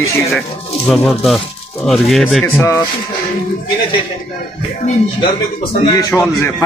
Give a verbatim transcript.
चीज है जबरदस्त। और ये इसके साथ ये शॉल